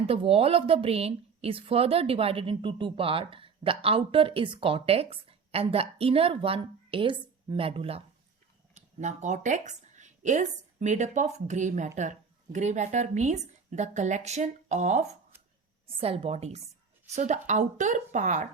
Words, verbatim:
The wall of the brain is further divided into two parts. The outer is cortex and the inner one is medulla. Now cortex is made up of grey matter. Grey matter means the collection of cell bodies. So the outer part